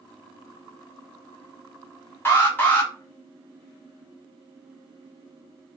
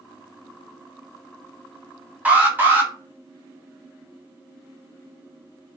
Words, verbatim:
(no speech)